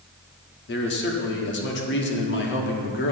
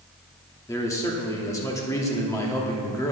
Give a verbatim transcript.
There is certainly as much reason in my helping the girl